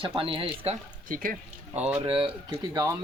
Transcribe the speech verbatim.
अच्छा पानी है इसका, ठीक है। और क्योंकि गांव में